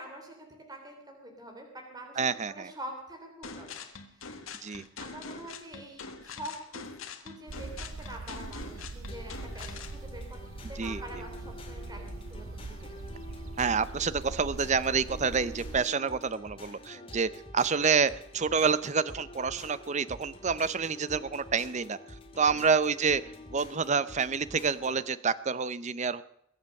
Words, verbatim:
আমার সেখান থেকে টাকা ইনকাম হইতে হবে। বাট মানুষের হ্যাঁ, হ্যাঁ, একটা হ্যাঁ। শখ থাকা খুব দরকার। জি। আমার মনে হয় যে এই শখ খুঁজে বের করতে না পারা মানুষ, নিজের একটা প্যাশন খুঁজে বের করতে জি, না পারা জি। মানুষ সবসময় ক্রাইসিস গুলোতে ভুগে যায়। হ্যাঁ, আপনার সাথে কথা বলতে যেয়ে আমার এই কথাটাই যে প্যাশন এর কথাটা মনে পড়ল। যে আসলে ছোটবেলা থেকে যখন পড়াশোনা করি তখন তো আমরা আসলে নিজেদের কখনো টাইম দেই না। তো আমরা ওই যে গদবাঁধা ফ্যামিলি থেকে বলে যে ডাক্তার হও, ইঞ্জিনিয়ার